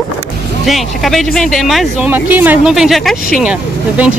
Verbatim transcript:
Gente, acabei de vender mais uma aqui, mas não vendi a caixinha. Eu vendi